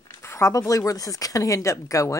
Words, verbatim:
probably where this is going to end up going.